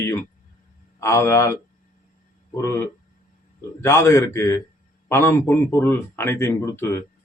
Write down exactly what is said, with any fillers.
முடியும். ஆதலால் ஒரு ஜாதகருக்கு பணம் பொன் பொருள் அனைத்தையும் கொடுத்து